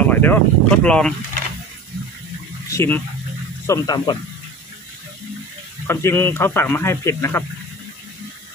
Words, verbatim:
อร่อยเดี๋ยวทดลองชิมส้มตำก่อนความจริงเขาสั่งมาให้ผิดนะครับ